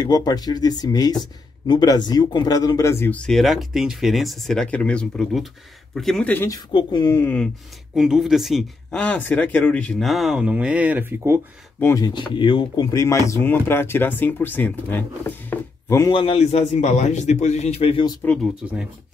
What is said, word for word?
chegou a partir desse mês no Brasil, comprada no Brasil. Será que tem diferença? Será que era o mesmo produto? Porque muita gente ficou com, com dúvida assim, ah, será que era original? Não era? Ficou... Bom, gente, eu comprei mais uma para tirar cem por cento, né? Vamos analisar as embalagens, depois a gente vai ver os produtos, né?